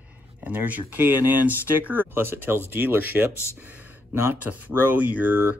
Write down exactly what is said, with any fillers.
And there's your K and N sticker. Plus it tells dealerships not to throw your